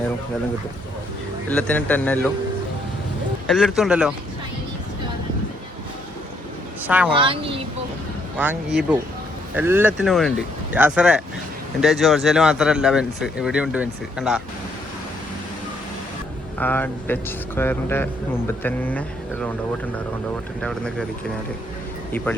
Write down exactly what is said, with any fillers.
എല്ലാം കിട്ടും. എല്ലാത്തിനും ടെന്നല്ലോ എല്ലായിടത്തും ഉണ്ടല്ലോ. വാങ്ങിപ്പോ എല്ലാത്തിനും വേണ്ടി. യാസറേ എൻ്റെ ജോർജിയയിൽ മാത്രമല്ല ബെൻസ്, ഇവിടെയുണ്ട് ബെൻസ്. കണ്ടാ ആ ഡച്ച് സ്ക്വയറിൻ്റെ മുമ്പ് തന്നെ റൗണ്ട് ബോട്ട് ഉണ്ട്. റൗണ്ട് ബോട്ടിൻ്റെ അവിടെ നിന്ന് കയറി കഴിഞ്ഞാൽ ഈ പള്ളി